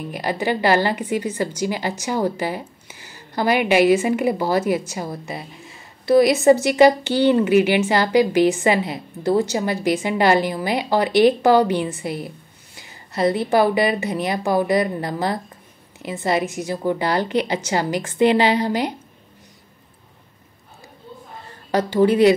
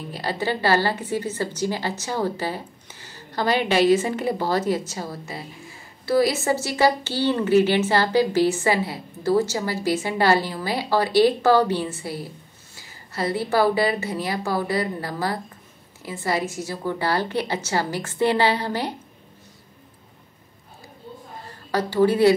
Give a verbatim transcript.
अदरक डालना किसी भी सब्जी में अच्छा होता है, हमारे डाइजेशन के लिए बहुत ही अच्छा होता है। तो इस सब्जी का की इंग्रेडिएंट्स यहाँ पे बेसन है, दो चम्मच बेसन डाल रही हूँ मैं, और एक पाव बीन्स है ये। हल्दी पाउडर, धनिया पाउडर, नमक, इन सारी चीज़ों को डाल के अच्छा मिक्स देना है हमें और थोड़ी देर